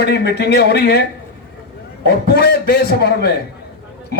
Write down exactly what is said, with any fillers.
बड़ी मीटिंगें हो रही हैं और पूरे देश भर में